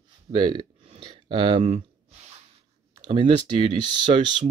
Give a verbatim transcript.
They, um, I mean, this dude is so small.